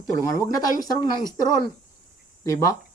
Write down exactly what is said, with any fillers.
tulungan. Huwag na tayo isarol ng istirol. Diba?